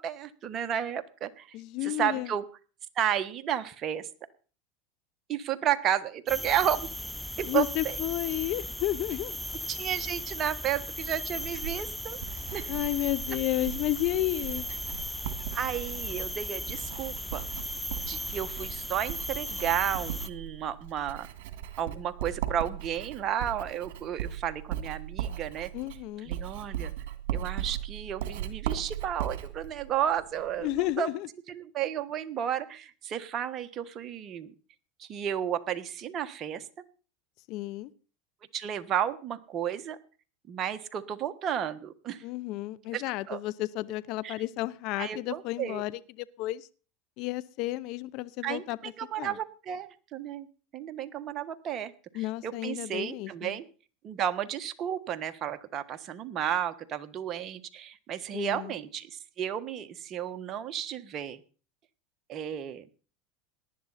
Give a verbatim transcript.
perto, né, na época. Você sabe que Jura? eu saí da festa e fui pra casa e troquei a roupa e Você voltei. foi? Tinha gente na festa que já tinha me visto. Ai, meu Deus, mas e aí? Aí eu dei a desculpa de que eu fui só entregar um uma uma alguma coisa pra alguém lá, eu eu falei com a minha amiga, né, Uhum. falei: "Olha, eu acho que eu vi me vesti mal aqui para o negócio, eu eu não tô me sentindo bem, eu vou embora. Você fala aí que eu fui que eu apareci na festa" Sim. "fui te levar alguma coisa, mas que eu tô voltando". Uhum, exato, você só deu aquela aparição Aí eu rápida, foi voltei. embora e que depois ia ser mesmo pra você Ainda voltar pra bem que eu ficar. morava perto, né, ainda bem que eu morava perto. Eu Nossa, ainda bem pensei mesmo. também em dar uma desculpa, né, falar que eu estava passando mal, que eu estava doente, mas Sim. realmente, se eu me se eu não estiver, eh